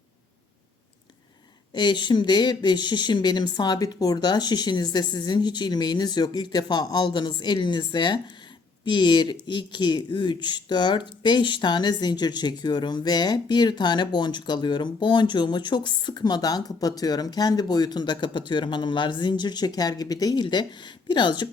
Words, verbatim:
E, şimdi şişim benim sabit burada. Şişinizde sizin hiç ilmeğiniz yok. İlk defa aldınız elinize. bir, iki, üç, dört, beş tane zincir çekiyorum ve bir tane boncuk alıyorum. Boncuğumu çok sıkmadan kapatıyorum. Kendi boyutunda kapatıyorum hanımlar. Zincir çeker gibi değil de birazcık